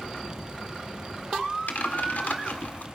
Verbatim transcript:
(no speech)